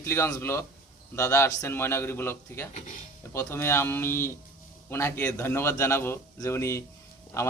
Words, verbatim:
Mekhliganj block দাদা আসছেন Maynaguri block থেকে। প্রথমে আমি ওনাকে ধন্যবাদ জানাবো যে উনি আমার